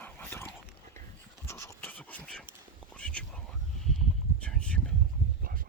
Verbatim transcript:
Матромо. Що ж, хто допустим, курячі права. Цим сім'я. Класно.